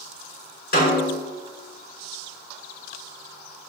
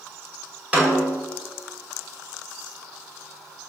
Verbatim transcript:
(no speech)